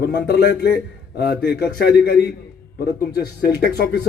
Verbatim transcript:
मंत्रालयातले ते कक्ष अधिकारी, परत तुमचे सेल टॅक्स ऑफिसर